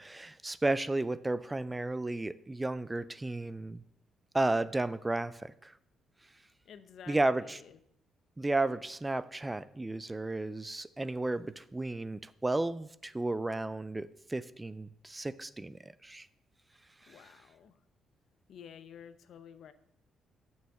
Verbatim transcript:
especially with their primarily younger teen uh, demographic. The average Exactly. the average Snapchat user is anywhere between twelve to around fifteen, sixteen ish. Wow. Yeah, you're totally right.